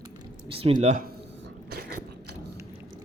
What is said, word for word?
বিসমিল্লাহ।